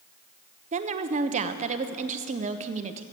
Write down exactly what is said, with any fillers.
Then there was no doubt that it was an interesting little community.